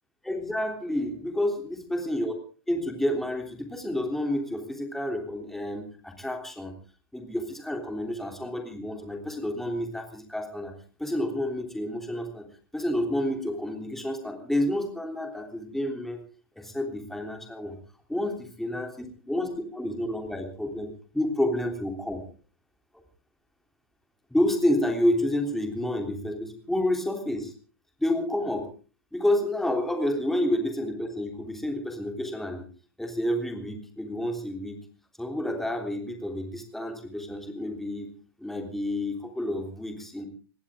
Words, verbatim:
Exactly, because this person you're looking to get married to, the person does not meet your physical recom- um, attraction, maybe your physical recommendation as somebody you want to marry. The person does not meet that physical standard. The person does not meet your emotional standard. The person does not meet your communication standard. There is no standard that is being met except the financial one. Once the finances, once the money is no longer a problem, new problems will come. Those things that you were choosing to ignore in the first place will resurface. They will come up. Because now, obviously, when you were dating the person, you could be seeing the person occasionally, let's say every week, maybe once a week. Some people that have a bit of a distant relationship, maybe might be a couple of weeks in.